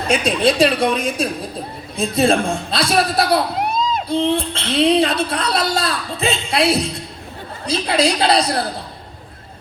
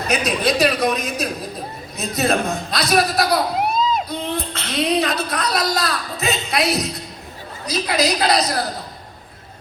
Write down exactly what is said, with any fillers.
ಎತ್ತೇಳು ಎತ್ತೇಳು ಗೌರಿ ಎತ್ತೇಳು ಎತ್ತೇಳು ಎತ್ತೇಳಮ್ಮ ಆಶೀರ್ವಾದ ತಗೋ. ಹ್ಮ್ ಅದು ಕಾಲಲ್ಲ ಮತ್ತೆ ಕೈ. ಈ ಕಡೆ ಈ ಕಡೆ ಆಶೀರ್ವಾದ ತಗೋ.